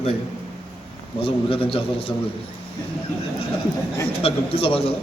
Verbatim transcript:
नाही, माझा मुलगा त्यांच्या हातात असल्यामुळे हा गमतीचा भाग झाला.